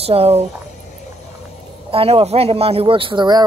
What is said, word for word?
So I know a friend of mine who works for the railroad